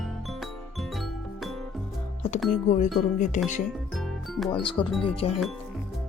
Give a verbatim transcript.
आता मी गोळे करून घेते, असे बॉल्स करून घ्यायचे आहेत.